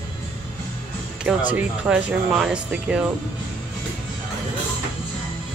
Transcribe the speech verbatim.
Guilty pleasure minus the guilt.